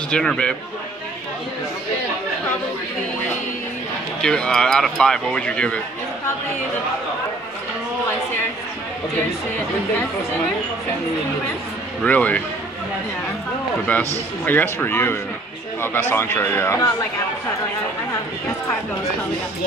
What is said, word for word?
Dinner, babe. Probably. Give it, uh, out of five, what would you give it? It's probably the. Do I say there's the best dinner? seventeen grams? Really? Yeah. The best? I guess for you, yeah. Oh, best entree, yeah. Not like appetizer. Like I have escargots coming up.